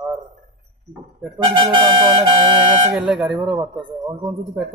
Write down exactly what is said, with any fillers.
আর petrol ডিজেলের দাম তো অনেক হাই হয়ে গেছে, গেলে গাড়ি ভাড়া বাড়তেছে। অল্প যদি পেট্রোল